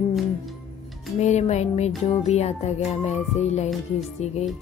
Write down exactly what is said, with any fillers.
मेरे माइंड में जो भी आता गया मैं ऐसे ही लाइन खींचती गई।